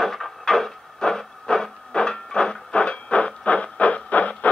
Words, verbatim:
(no speech)